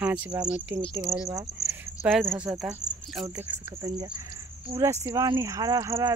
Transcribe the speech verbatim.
खाँच बा, मिट्टी मिट्टी भइल बा, पैर धसता और देख सकतन जा पूरा सिवानी हरा हरा